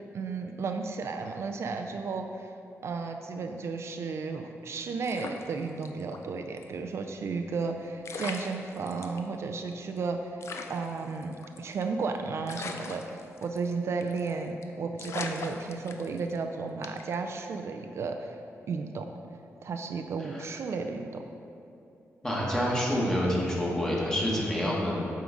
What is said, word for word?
嗯，冷起来了，冷起来了之后，呃，基本就是室内的运动比较多一点，比如说去一个健身房，或者是去个嗯拳馆啊什么的。我最近在练，我不知道你有没有听说过一个叫做马伽术的一个运动，它是一个武术类的运动。马伽术没有听说过诶，它是怎么样的？